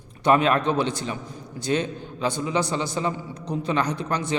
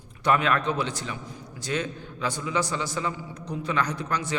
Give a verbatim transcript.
তো আমি আগেও বলেছিলাম যে রাসূলুল্লাহ সাল্লাল্লাহু আলাইহি ওয়াসাল্লাম কুনতু নাহাইতুকুম আন